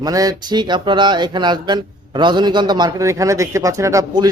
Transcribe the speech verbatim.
মানে ঠিক আপনারা এখানে আসবেন, রজনীগন্ধা মার্কেটের এখানে দেখতে পাচ্ছেন একটা পুলিশ